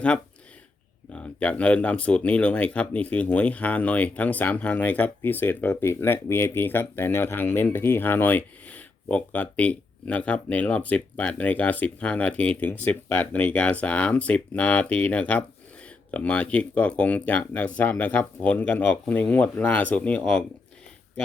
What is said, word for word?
ครับจะเดินตามสูตรนี้หรือไม่ครับนี่คือหวยฮานอยทั้งสามฮานอยครับพิเศษปกติและ วี ไอ พี ครับแต่แนวทางเน้นไปที่ฮานอยปกตินะครับในรอบ สิบแปดนาฬิกาสิบห้านาทีถึง สิบแปดนาฬิกาสามสิบนาทีนะครับสมาชิกก็คงจะทราบนะครับผลกันออกในงวดล่าสุดนี้ออก